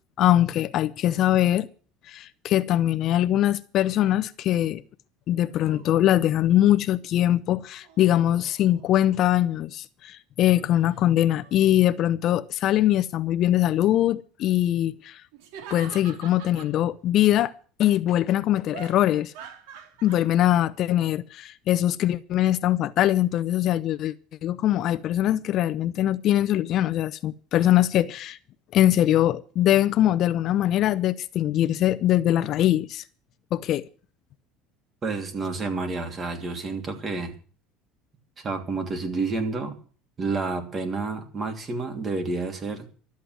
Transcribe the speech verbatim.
aunque hay que saber que también hay algunas personas que de pronto las dejan mucho tiempo, digamos cincuenta años eh, con una condena y de pronto salen y están muy bien de salud y pueden seguir como teniendo vida y vuelven a cometer errores, vuelven a tener esos crímenes tan fatales. Entonces, o sea, yo digo como hay personas que realmente no tienen solución, o sea, son personas que en serio deben como de alguna manera de extinguirse desde la raíz. Ok. Pues no sé, María, o sea, yo siento que, o sea, como te estoy diciendo, la pena máxima debería de ser